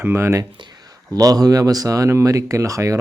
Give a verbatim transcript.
റഹ്മാനെ അല്ലാഹുവേ അവസാനം മരിക്കൽ ഹൈറ